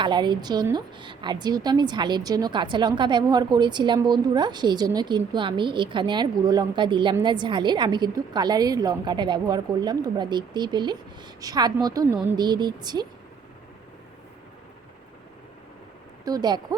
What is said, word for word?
কালারের জন্য। আর যেহেতু আমি ঝালের জন্য কাঁচা লঙ্কা ব্যবহার করেছিলাম বন্ধুরা, সেই জন্য কিন্তু আমি এখানে আর গুঁড়ো লঙ্কা দিলাম না ঝালের, আমি কিন্তু কালারের লঙ্কাটা ব্যবহার করলাম, তোমরা দেখতেই পেলে। স্বাদ মতো নুন দিয়ে দিচ্ছি। তো দেখো